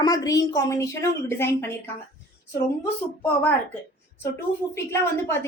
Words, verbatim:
ஆமாம் க்ரீன் காம்பினேஷனில் உங்களுக்கு டிசைன் பண்ணியிருக்காங்க. ஸோ ரொம்ப சூப்பராக இருக்குது. ஸோ டூ ஃபிஃப்டிக்கெலாம் வந்து பார்த்தீங்கன்னா